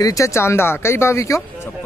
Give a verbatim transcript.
तिरछा चांदा कई भावी क्यों?